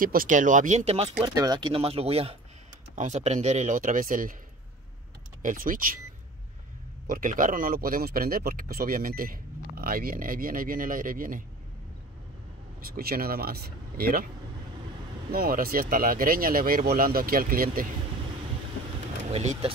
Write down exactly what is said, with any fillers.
Sí, pues que lo aviente más fuerte, ¿verdad? Aquí nomás lo voy a... Vamos a prender el, otra vez el, el switch. Porque el carro no lo podemos prender porque pues obviamente... Ahí viene, ahí viene, ahí viene el aire, ahí viene. Escuche nada más. Mira. No, ahora sí hasta la greña le va a ir volando aquí al cliente. Abuelitas.